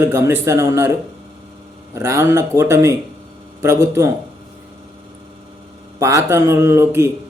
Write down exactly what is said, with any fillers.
గమనిస్తూనే ఉన్నారు. రానున్న కూటమి ప్రభుత్వం పాతనలోకి